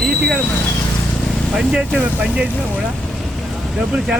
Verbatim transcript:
నీట్గా పనిచేసే పనిచేసినా కూడా డబ్బులు చాలా